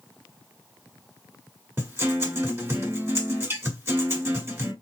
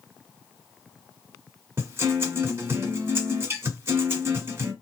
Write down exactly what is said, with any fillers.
(no speech)